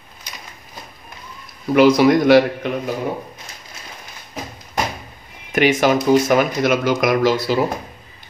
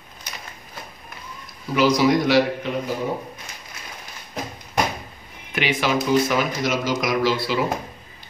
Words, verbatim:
Blouse வந்து இதில் red கலரில் வரும். த்ரீ செவன் டூ செவன் இதில் ப்ளூ கலர் ப்ளவுஸ் வரும்.